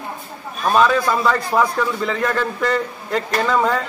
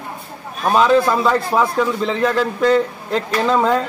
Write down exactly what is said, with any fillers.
हमारे सामुदायिक स्वास्थ्य केंद्र बिलरियागंज पे एक एनएम है